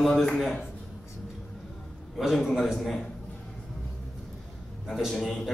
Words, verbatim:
ですね、岩潤君がですね、なんか一緒にや